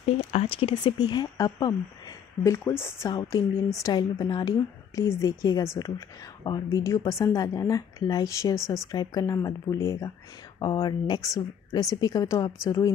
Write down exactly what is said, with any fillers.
पे आज की रेसिपी है अपम। बिल्कुल साउथ इंडियन स्टाइल में बना रही हूँ, प्लीज़ देखिएगा ज़रूर। और वीडियो पसंद आ जाए ना, लाइक शेयर सब्सक्राइब करना मत भूलिएगा। और नेक्स्ट रेसिपी का तो आप ज़रूर